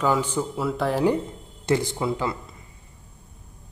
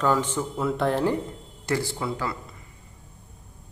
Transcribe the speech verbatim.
Electrons ఉంటాయని తెలుసుకుంటాం.